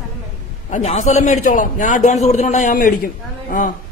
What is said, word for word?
ഞാൻ സ്ഥലം മേടിച്ചോളാം. ഞാൻ അഡ്വാൻസ് കൊടുത്തിട്ടുണ്ടെങ്കിൽ ഞാൻ മേടിക്കും. ആ